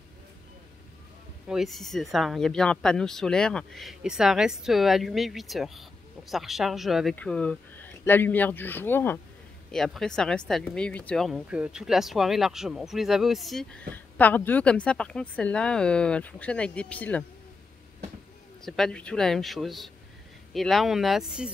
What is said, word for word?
Oui, si c'est ça, il y a bien un panneau solaire et ça reste allumé huit heures. Donc ça recharge avec euh, la lumière du jour et après ça reste allumé huit heures, donc euh, toute la soirée largement. Vous les avez aussi par deux comme ça, par contre celle-là, euh, elle fonctionne avec des piles. C'est pas du tout la même chose. Et là on a six